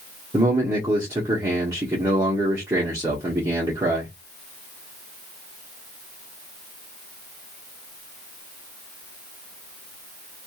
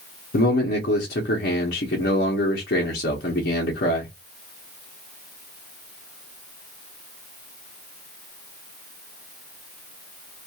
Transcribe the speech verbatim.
The moment Nicholas took her hand, she could no longer restrain herself and began to cry.